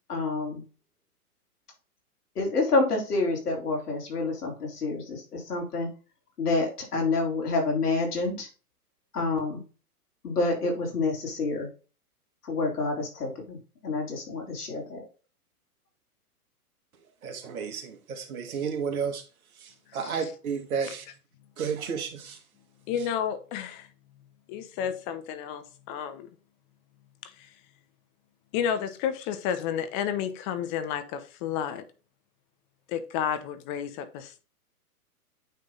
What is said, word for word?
Um, it, it's something serious, that warfare. It's really something serious. It's, it's something that I never would have imagined, um, but it was necessary for where God has taken me. And I just want to share that. That's amazing. That's amazing. Anyone else? Uh, I believe that. Go ahead, Tricia. You know, you said something else. Um, you know, the scripture says when the enemy comes in like a flood, that God would raise up a